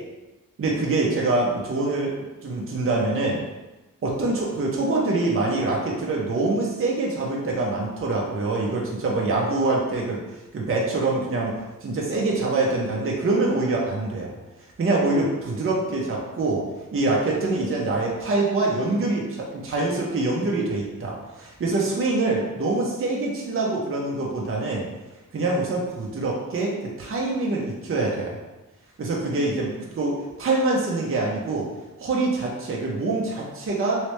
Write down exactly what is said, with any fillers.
근데 그게 제가 조언을 좀 준다면은 어떤 초, 그 초보들이 많이 라켓을 너무 세게 잡을 때가 많더라고요. 이걸 진짜 뭐 야구할 때 그, 그 배처럼 그냥 진짜 세게 잡아야 된다는데 그러면 오히려 안 돼요. 그냥 오히려 부드럽게 잡고 이 라켓은 이제 나의 팔과 연결이 자연스럽게 연결이 돼 있다. 그래서 스윙을 너무 세게 치려고 그러는 것보다는 그냥 우선 부드럽게 그 타이밍을 익혀야 돼요. 그래서 그게 이제 또 팔만 쓰는 게 아니고 허리 자체, 몸 자체가